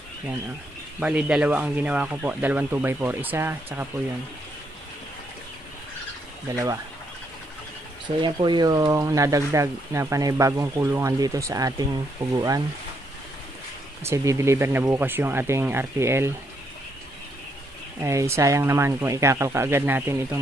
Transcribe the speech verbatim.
Yan o. Oh. Bali, dalawa ang ginawa ko po. Dalawang two by four. Isa, tsaka po yun. Dalawa. So, yan po yung nadagdag na panibagong kulungan dito sa ating puguan. Kasi di-deliver na bukas yung ating R T L. Ay, sayang naman kung ikakalka agad natin itong